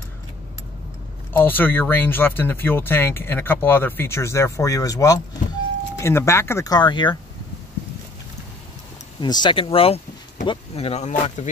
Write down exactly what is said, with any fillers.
Also your range left in the fuel tank and a couple other features there for you as well. In the back of the car here, in the second row, whoop, I'm going to unlock the vehicle.